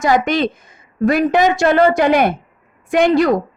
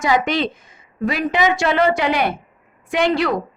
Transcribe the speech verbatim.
चाहती। विंटर चलो चलें। सेंग्यू।